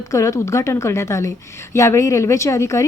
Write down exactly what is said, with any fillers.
करत उद्घाटन करण्यात आले। यावेळी रेल्वेचे अधिकारी